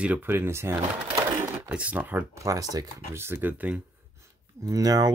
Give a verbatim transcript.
Easy to put in his hand. It's not hard plastic, which is a good thing. Now